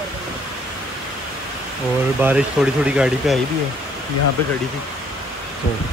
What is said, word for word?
और बारिश थोड़ी थोड़ी गाड़ी पे आई भी है, यहाँ पे खड़ी थी तो